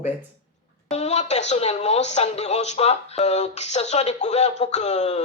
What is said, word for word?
bête. Moi, personnellement, ça ne me dérange pas euh, que ça soit découvert pour que